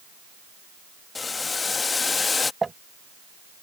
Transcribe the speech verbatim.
(no speech)